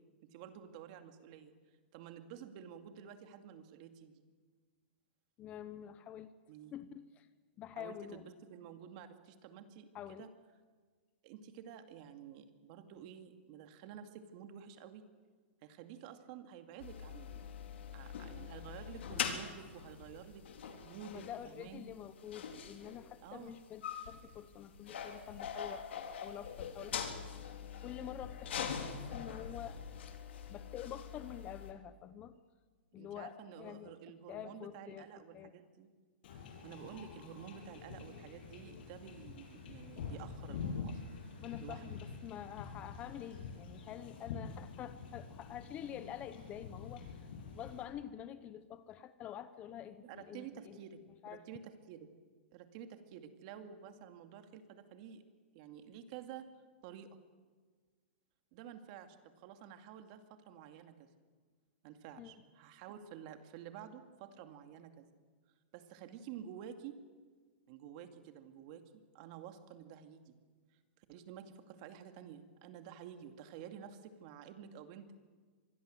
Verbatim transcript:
انت برضه بتدوري على المسؤوليه. طب ما نتبسط باللي موجود دلوقتي لحد ما المسؤوليه تيجي. نعم، حاولت يعني بحاول حاولتي والله. تتبسطي بالموجود ما عرفتيش. طب ما انت حاولت. كده انت كده يعني برضه ايه مدخله نفسك في مود وحش قوي، هيخليكي اصلا هيبعدك عن ع- يعني هيغير لك هرموناتك وهيغير لك ما مودك، ده اوريدي فاهماني؟ اللي موجود، ان انا حتى مش اه بدي نفسي فرصه. انا كل شويه حابه احاول احاول اكتر احاول اكتر، كل مره بتحصل بحس ان هو بكتئب اكتر من اللي قبلها، فاهمه؟ اللي انت هو عارفه ان يعني الهر- اكتئاب الهرمون بتاع واكتئاب القلق واكتئاب. والحاجات دي، انا بقول لك الهرمون بتاع القلق والحاجات دي ده بي يعني بيأخر الموضوع اصلا انا فاهمه، لوحده. بس ما ه- هعمل ايه يعني؟ هل انا هشيل اللي القلق ازاي؟ ما هو غصب عنك دماغك اللي بتفكر، حتى لو قعدت تقولها اهدي رتبي اهدي اهدي تفكيرك مش رتبي عارفه. تفكيرك رتبي تفكيرك لو مثلا موضوع الخلفه ده فليه يعني ليه كذا طريقه، ده ما نفعش، طب خلاص انا هحاول ده في فتره معينه كذا، ما نفعش مم. هحاول في اللي في اللي بعده فتره معينه كذا. بس خليكي من جواكي من جواكي كده من جواكي انا واثقه ان ده هيجي. ما تخليش دماغك يفكر في اي حاجه تانية، انا ده هيجي. وتخيلي نفسك مع ابنك او بنتك